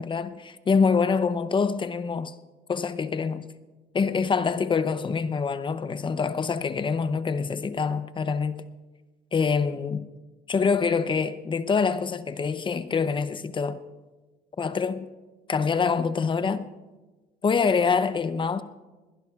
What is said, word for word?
Claro. Y es muy bueno como todos tenemos cosas que queremos. Es, es fantástico el consumismo igual, ¿no? Porque son todas cosas que queremos, ¿no? Que necesitamos, claramente. Eh, yo creo que lo que, de todas las cosas que te dije, creo que necesito cuatro. Cambiar la computadora. Voy a agregar el mouse